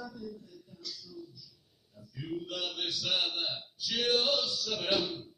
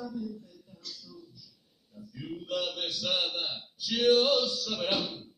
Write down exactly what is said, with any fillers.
La ciudad besada, ellos sabrán